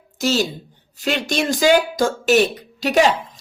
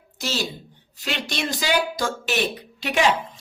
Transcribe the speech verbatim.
तीन, फिर तीन से तो एक, ठीक है।